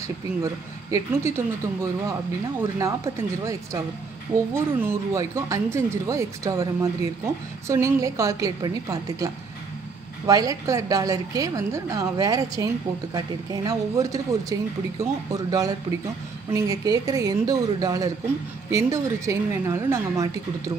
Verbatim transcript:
Shipping வரும். எட்நூற்றி தொண்ணூத்தொம்பது ரூபா அப்படின்னா ஒரு நாற்பத்தஞ்சு ரூபா எக்ஸ்ட்ரா வரும். ஒவ்வொரு நூறுரூவாய்க்கும் அஞ்சஞ்சு ரூபா எக்ஸ்ட்ரா வர மாதிரி இருக்கும். ஸோ நீங்களே கால்குலேட் பண்ணி பார்த்துக்கலாம். வயலட் கலர் டாலருக்கே வந்து நான் வேறு செயின் போட்டு காட்டியிருக்கேன். ஏன்னா ஒவ்வொருத்தருக்கும் ஒரு செயின் பிடிக்கும், ஒரு டாலர் பிடிக்கும். நீங்கள் கேட்குற எந்த ஒரு டாலருக்கும் எந்த ஒரு செயின் வேணாலும் நாங்கள் மாட்டி கொடுத்துருவோம்.